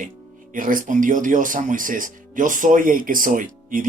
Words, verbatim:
Y respondió Dios a Moisés: Yo soy el que soy. Y